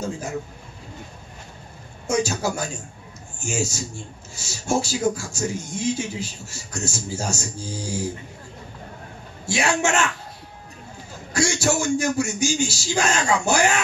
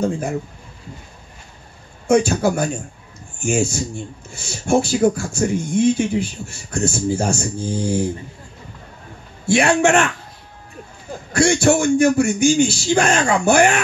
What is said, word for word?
놈이 나를 어이 잠깐만요. 예 스님 혹시 그 각설이 이해해 주시오. 그렇습니다 스님. 이 양반아 그 좋은 년분이 님이 씨바야가 뭐야.